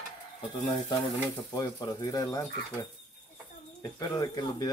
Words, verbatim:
Nosotros necesitamos de mucho apoyo para seguir adelante, pues. Espero de que los videos